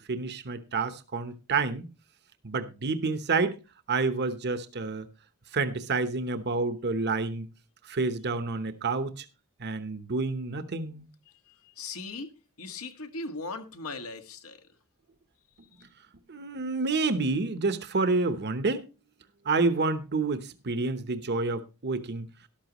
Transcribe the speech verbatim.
finish my task on time, but deep inside, I was just uh, fantasizing about uh, lying face down on a couch and doing nothing. See, you secretly want my lifestyle. Mm, Maybe just for a one day, I want to experience the joy of waking